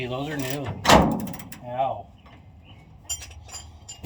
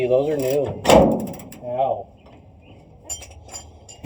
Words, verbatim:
Those are new. Ow.